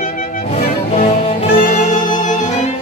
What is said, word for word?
(no speech)